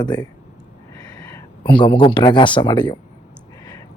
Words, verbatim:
உங்கள் முகம் பிரகாசம் அடையும்.